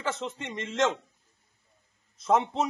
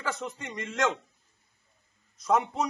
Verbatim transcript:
স্বস্তি মিললেও সম্পূর্ণ